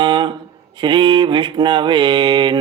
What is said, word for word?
श्री विष्णवे